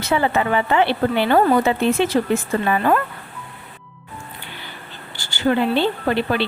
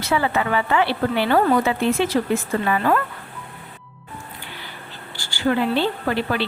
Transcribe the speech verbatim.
నిమిషాల తర్వాత ఇప్పుడు నేను మూత తీసి చూపిస్తున్నాను. చూడండి పొడి పొడి